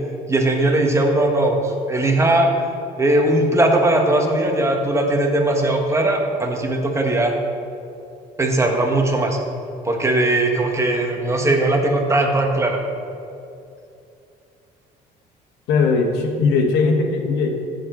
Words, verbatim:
y el genio le dice a uno, no, elija eh, un plato para toda su vida, ya tú la tienes demasiado clara, a mí sí me tocaría pensarla mucho más, porque de, como que, no sé, no la tengo tan, tan clara. Claro, de hecho, y de hecho hay gente que,